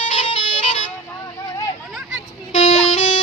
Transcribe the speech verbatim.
(no speech)